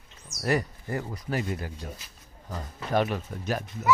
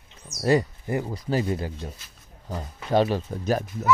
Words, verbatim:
ए ए उसमें भी रख दो। हाँ चावल जा